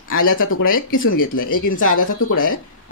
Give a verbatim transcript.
आल्याचा तुकडा एक किसून घेतला, एक इंच आल्याचा तुकडा आहे